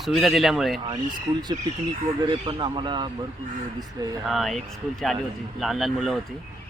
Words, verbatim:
सुविधा दिल्यामुळे. आणि स्कूलचे पिकनिक वगैरे पण आम्हाला भरपूर दिसतंय. हां, एक स्कूलची आली होती, लहान लहान मुलं होती,